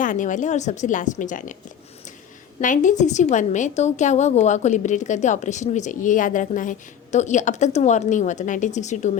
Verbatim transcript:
आने वाले और सबसे लास्ट में जाने वाले। नाइनटीन सिक्सटी वन में तो क्या हुआ, गोवा को लिबरेट कर दिया ऑपरेशन विजय, ये याद रखना है। तो ये अब तक तो वॉर नहीं हुआ था, नाइनटीन सिक्सटी टू में